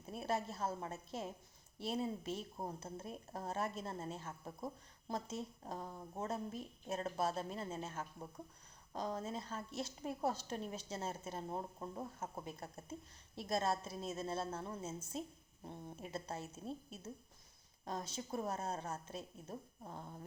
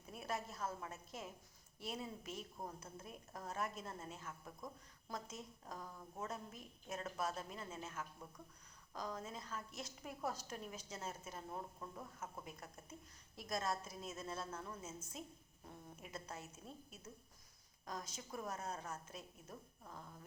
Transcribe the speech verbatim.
ರಾಗಿ ಹಾಲು ಮಾಡೋಕ್ಕೆ ಏನೇನು ಬೇಕು ಅಂತಂದರೆ ರಾಗಿನ ನೆನೆ ಹಾಕಬೇಕು, ಮತ್ತು ಗೋಡಂಬಿ ಎರಡು ಬಾದಾಮಿನ ನೆನೆ ಹಾಕಬೇಕು. ನೆನೆ ಹಾಕಿ ಎಷ್ಟು ಬೇಕೋ ಅಷ್ಟು ನೀವು ಎಷ್ಟು ಜನ ಇರ್ತೀರ ನೋಡಿಕೊಂಡು ಹಾಕ್ಕೋಬೇಕಾಗತ್ತೆ. ಈಗ ರಾತ್ರಿನೇ ಇದನ್ನೆಲ್ಲ ನಾನು ನೆನೆಸಿ ಇಡ್ತಾ ಇದ್ದೀನಿ. ಇದು ಶುಕ್ರವಾರ ರಾತ್ರಿ ಇದು